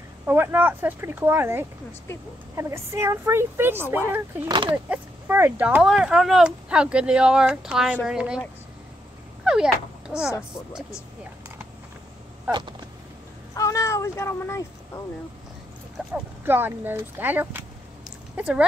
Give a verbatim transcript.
or whatnot, so that's pretty cool, I think. Having a sound-free fidget spinner, because usually it's for a dollar. I don't know how good they are, time or anything. Wax. Oh yeah, oh, sticky. Wax. Yeah. Oh. Oh no, he's got on my knife. Oh no. Oh God knows, Daniel. It's a red.